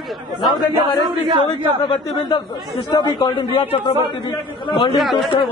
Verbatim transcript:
Now that you have arrested Shobhik Chakrabarti, will the sister be called in? Riya Chakrabarti be called in to